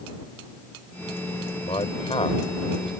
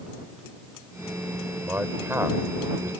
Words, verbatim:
But how?